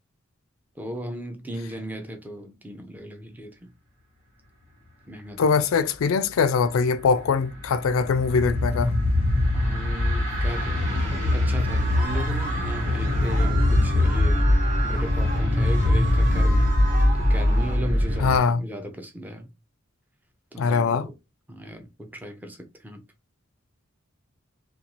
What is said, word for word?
तो हम तीन जन गए थे तो तीनों अलग अलग ही लिए थे। महंगा तो था वैसे काफी। एक्सपीरियंस कैसा होता है ये पॉपकॉर्न खाते खाते मूवी देखने का? हम क्या मतलब अच्छा था हम लोगों ने हाँ एक कुछ ये बटर पॉपकॉर्न था, एक एक था कैरमल। तो कैरमल वाला मुझे ज़्यादा हाँ। ज़्यादा पसंद आया। तो अरे हाँ वाह। वो हाँ यार वो ट्राई कर सकते हैं आप।